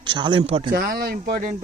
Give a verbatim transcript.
చాలా ఇంపార్టెంట్ చాలా ఇంపార్టెంట్